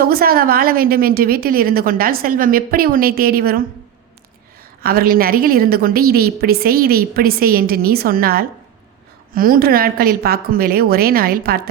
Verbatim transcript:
சொகுசாக வாழ வேண்டும் என்று வீட்டில் இருந்து கொண்டால் செல்வம் எப்படி உன்னை தேடி வரும்? அவர்களின் அருகில் இருந்து கொண்டு இதை இப்படி செய், இதை இப்படி செய் என்று நீ சொன்னால் மூன்று நாட்களில் பார்க்கும் வேலை ஒரே நாளில் பார்த்து